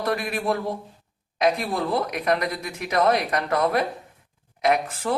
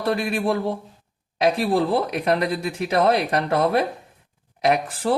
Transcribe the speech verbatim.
কত ডিগ্রি বলবো? একই বলবো, এখানটা যদি থিটা হয় এখানটা হবে একশো